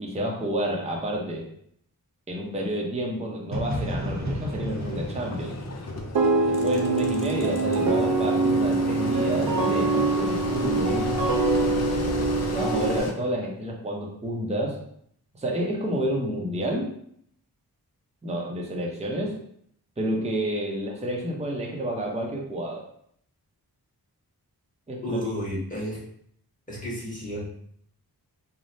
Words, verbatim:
y se va a jugar aparte en un periodo de tiempo, no va a ser anual, porque no sería una Champions. Después de un mes y medio, o sea, de dos partidos a tres días, de... vamos a ver a todas las estrellas jugando juntas. O sea, es, es como ver un mundial, no, de selecciones, pero que las selecciones pueden elegir a cualquier jugador. Es lo que... Uy, es, es que sí, sí.